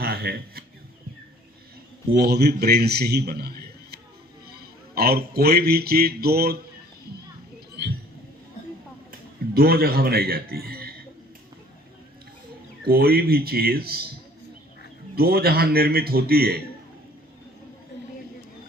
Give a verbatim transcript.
है वो भी ब्रेन से ही बना है। और कोई भी चीज दो दो जगह बनाई जाती है, कोई भी चीज दो जहां निर्मित होती है,